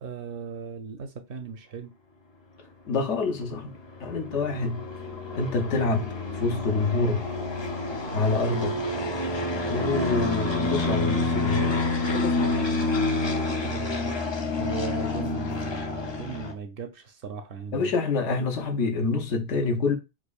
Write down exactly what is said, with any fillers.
آآ للأسف يعني مش حلو. ده خالص يا صاحبي، يعني أنت واحد أنت بتلعب في وسط جمهورك على أرضك وبتطلع من نص النهائي، فلازم تكسب. ولازم الجون ما يتجابش الصراحة يا يعني. باشا إحنا إحنا صاحبي النص التاني كله